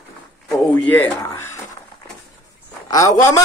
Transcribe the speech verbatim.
Oh yeah. Agua